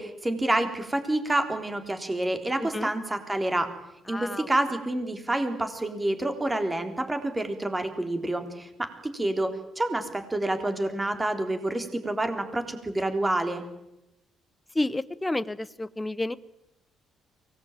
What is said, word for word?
sentirai più fatica o meno piacere e la Mh-mh. costanza calerà. In questi Ah, casi okay. quindi fai un passo indietro o rallenta proprio per ritrovare equilibrio. Ma ti chiedo, c'è un aspetto della tua giornata dove vorresti provare un approccio più graduale? Sì, effettivamente adesso che mi viene